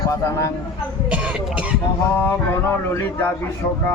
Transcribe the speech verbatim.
পাতানাং মহাগণ Lalita বিশ্বকা